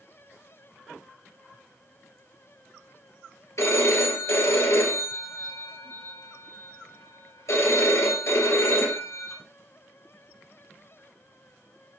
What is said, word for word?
(no speech)